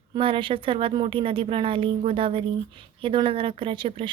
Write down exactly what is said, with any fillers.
महाराष्ट्रात सर्वात मोठी नदी प्रणाली गोदावरी हे दोन हजार अकराचे प्रश्न